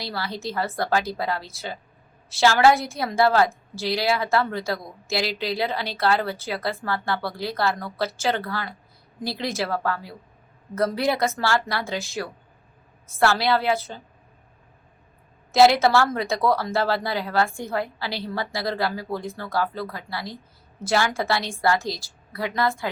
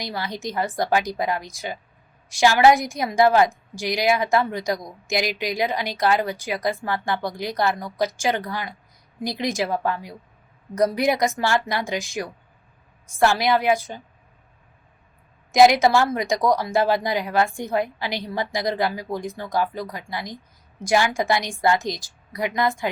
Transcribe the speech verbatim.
માહિતી હાલ સપાટી પર આવી છે। શામળાજીથી અમદાવાદ જઈ રહ્યા હતા મૃતકો, ત્યારે ટ્રેલર અને કાર વચ્ચે અકસ્માતના પગલે કારનો કચ્ચર ઘાણ નીકળી જવા પામ્યો। ગંભીર અકસ્માતના દ્રશ્યો સામે આવ્યા છે, ત્યારે તમામ મૃતકો અમદાવાદના રહેવાસી હોય અને હિંમતનગર ગામે પોલીસનો કાફલો ઘટનાની જાણ થતાની સાથે જ ઘટના સ્થળે